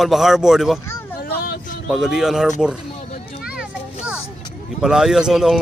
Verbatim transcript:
Harbor, di ba? Pagadian Harbor. Ipalaya sa unang